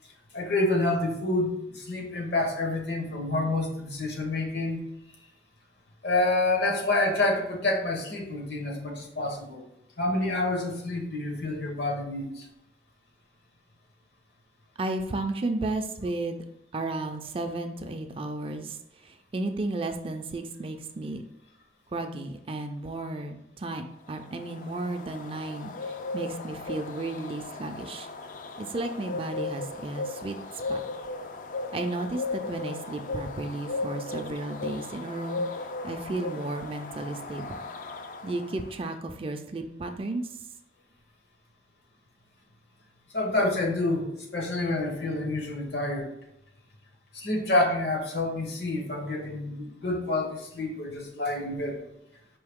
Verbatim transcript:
I crave unhealthy food. Sleep impacts everything from hormones to decision making. Uh, that's why I try to protect my sleep routine as much as possible. How many hours of sleep do you feel your body needs? I function best with around seven to eight hours. Anything less than six makes me groggy, and more time, uh, I mean, more than nine makes me feel really sluggish. It's like my body has a sweet spot. I noticed that when I sleep properly for several days in a row, I feel more mentally stable. Do you keep track of your sleep patterns? Sometimes I do, especially when I feel unusually tired. Sleep tracking apps help me see if I'm getting good quality sleep or just lying in bed.